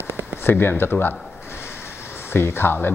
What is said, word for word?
สี่เหลี่ยมจัตุรัสสีขาวและ